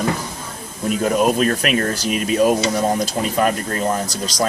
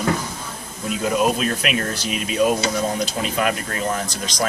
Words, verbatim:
When you go to oval your fingers, you need to be oval them on the twenty-five degree line so they're slanted.